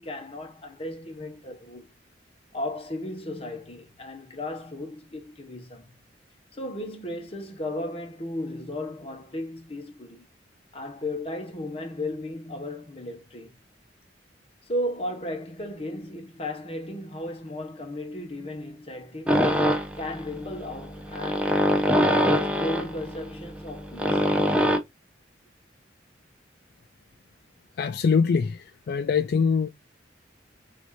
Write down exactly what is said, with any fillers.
Cannot underestimate the role of civil society and grassroots activism, so which presses government to resolve conflicts peacefully and prioritize human well-being over military. So, on practical gains, it's fascinating how a small community-driven initiative can ripple out and influence growing perceptions of peace. Absolutely. And I think